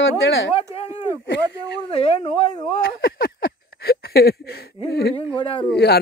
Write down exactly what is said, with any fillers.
ಅಂತೇಳ ಏನು ಹಿಂಗ್ ಹೊಡ್ಯಾರು